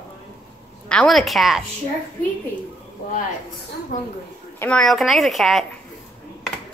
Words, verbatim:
I want a cat. Chef Pee-Pee. What? I'm hungry. Hey Mario, can I get a cat?